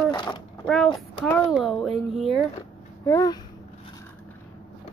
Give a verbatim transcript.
Ralph Carlo in here. Huh?